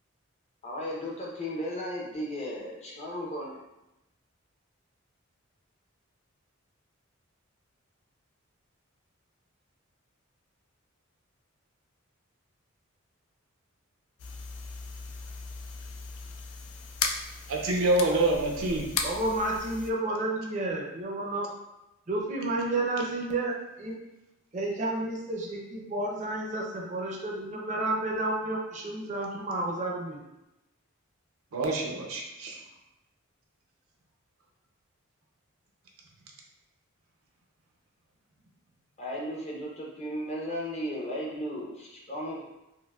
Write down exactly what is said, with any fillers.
آقای دو تا تیم بزنید دیگه، چیکار میکنه؟ متین بیا بالا. متین بابا متین بیا بالا دیگه، بیا بالا. لوفی من یه لحظه این پیکم نیستش، یکی بار زنگ زد سفارش داد، اینو برم بدم و بیا گوشو میذارم تو مغازه رو میرم. باشه باشه. وای لوف دو تا پیم بزن دیگه. وای لوف چیکار میکنی؟